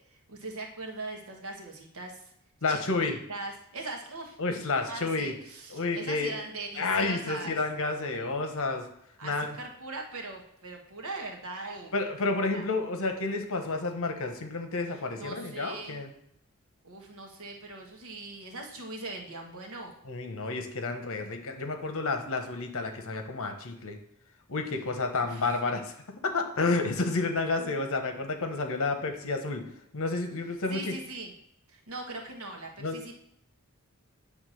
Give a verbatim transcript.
¿Usted se acuerda de estas gaseositas? Las Chuy. Esas, uff. Uy, las Chuy. Uy, esas que... eran deliciosas. Ay, esas eran gaseosas. Azúcar pura, pero, pero pura de verdad. Y... Pero, pero, por ejemplo, o sea, ¿qué les pasó a esas marcas? ¿Simplemente desaparecieron no ya o qué? Uf, no sé, pero eso sí, esas Chuy se vendían bueno. Uy, no, y es que eran re ricas. Yo me acuerdo la, la azulita, la que sabía como a chicle. Uy, qué cosa tan bárbara. Eso sí era una gaseosa. Me acuerdo cuando salió la Pepsi azul. No sé si usted sí, sí, sí. No, creo que no, la Pepsi no. Sí.